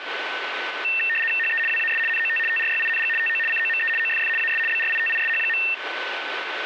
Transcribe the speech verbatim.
(no speech)